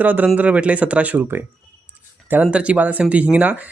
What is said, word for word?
सतरा रंध्र भेटले सतराशे रुपये. त्यानंतरची बाजार समिती हिंगणा